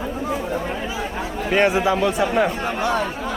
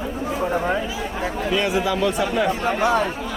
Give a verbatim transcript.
পেঁয়াজের দাম বলছে আপনার